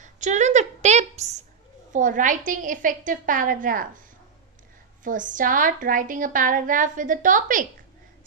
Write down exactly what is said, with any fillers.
Children, the tips for writing effective paragraph. First, start writing a paragraph with a topic.